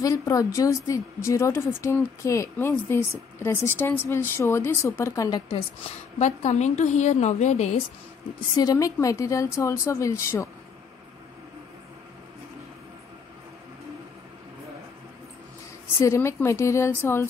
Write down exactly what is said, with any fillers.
will produce the zero to fifteen K, means this resistance will show the superconductors. But coming to here nowadays, ceramic materials also will show. Ceramic materials also